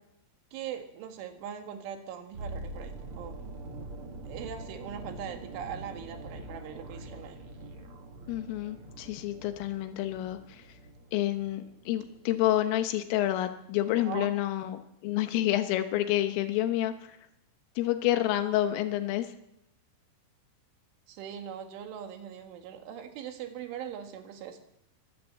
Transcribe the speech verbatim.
que, no sé, van a encontrar todos mis valores por ahí, tipo, es así, una falta de ética a la vida por ahí, para ver lo que hicieron ahí. Ujú. Sí, sí, totalmente luego. En, y tipo, no hiciste, ¿verdad? Yo, por ejemplo, No, no, no llegué a hacer porque dije, Dios mío, tipo, qué random, ¿entendés? sí, no, yo lo dije, Dios mío, yo, no- es que yo soy primero, lo siempre sé eso.